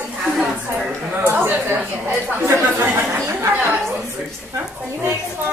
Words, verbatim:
Oh,